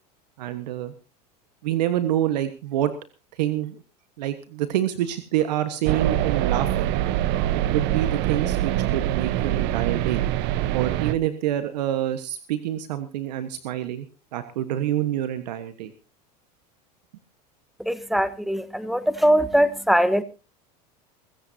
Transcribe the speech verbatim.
and uh, we never know like what thing, like the things which they are saying you can laugh at, it could be the things which could make your entire day. Or even if they are uh, speaking something and smiling, that could ruin your entire day. Exactly. And what about that silent